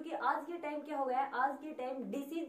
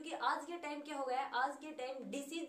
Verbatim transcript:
कि आज के टाइम क्या हो गया है, आज के टाइम डिसीज